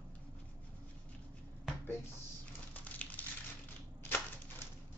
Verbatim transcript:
base,